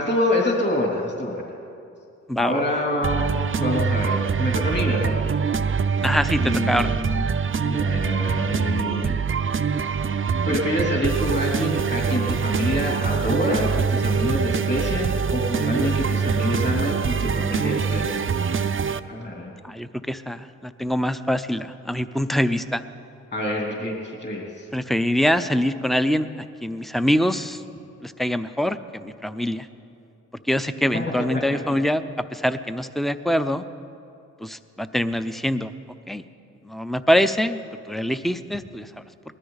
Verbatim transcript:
Estuvo, eso estuvo bueno, estuvo bueno. Va. Ahora vamos a ver. Me toca a mí, ¿no? Ajá, sí, te toca ahora. ¿Prefieres salir con alguien a quien tu familia adora, a tus amigos desprecian, o con alguien que tus amigos aman y tu familia desprecia? Ah, yo creo que esa la tengo más fácil a, a mi punto de vista. A ver, ¿qué, qué crees? Preferiría salir con alguien a quien mis amigos les caiga mejor que a mi familia. Porque yo sé que eventualmente a mi familia, a pesar de que no esté de acuerdo, pues va a terminar diciendo, ok, no me parece, pero tú la elegiste, tú ya sabrás por qué.